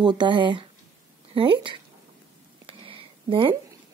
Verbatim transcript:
होता है, right. Then